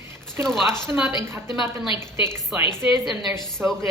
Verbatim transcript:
Just gonna wash them up and cut them up in like thick slices, and they're so good.